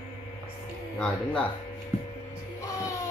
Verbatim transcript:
Rồi đứng lên.